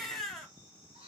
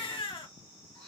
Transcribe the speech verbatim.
(no speech)